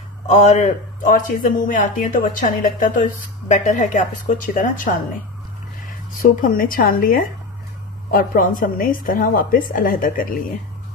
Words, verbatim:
और और चीजें मुंह में आती हैं तो अच्छा नहीं लगता, तो बेटर है कि आप इसको अच्छी तरह छान लें। सूप हमने छान लिया है और प्रॉन्स हमने इस तरह वापस अलहदा कर लिए।